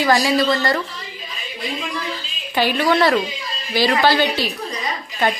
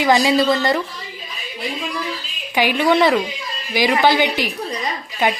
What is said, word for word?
ఇవన్నీ ఎందుకు కొన్నారు? కైలు కొన్నారు వెయ్యి రూపాయలు పెట్టి.